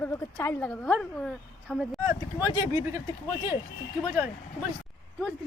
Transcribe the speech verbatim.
তোকে চাল লাগাবে ধর সামনে তুই কি বলছিস বিড় বিড় তুই কি বলছিস তুই কি বলছিস কি বলছিস